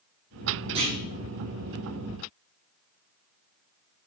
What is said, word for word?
(no speech)